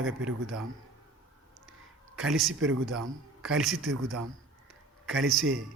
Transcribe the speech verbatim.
పెరుగుదాం, కలిసి పెరుగుదాం, కలిసి తిరుగుదాం, కలిసే